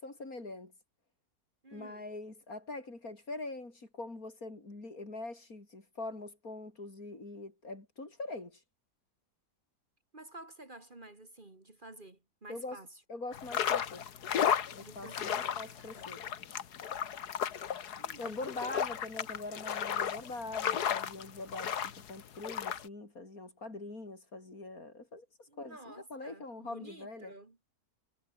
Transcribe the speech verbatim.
são semelhantes. Hum. Mas a técnica é diferente, como você mexe, forma os pontos e, e é tudo diferente. Mas qual que você gosta mais, assim, de fazer? Mais eu fácil? Gosto, eu gosto mais de crescer. Eu faço mais fácil crescer. Eu bordava também, quando eu era mais nova, eu bordava. Fazia uns bordados tipo tanto cruz, assim, fazia uns quadrinhos, fazia... Eu fazia essas coisas. Nossa, assim, eu falei que é um hobby bonito. De velha.